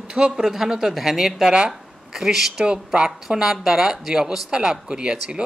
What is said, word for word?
প্রধানত ধ্যানের দ্বারা খ্রিস্ট প্রার্থনার দ্বারা যে অবস্থা লাভ করিয়াছিল